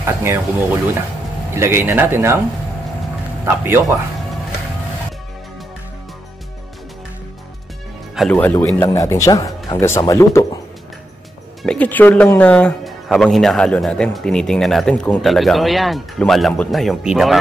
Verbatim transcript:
At ngayon kumukulo na. Ilagay na natin ang tapioca. Halu-haluin lang natin siya hanggang sa maluto. Make it sure lang na habang hinahalo natin, tinitingnan natin kung talagang lumalambot na yung pinaka